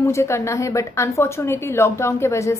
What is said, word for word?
मुझे करना है, बट अनफॉर्चुनेटली लॉकडाउन के वजह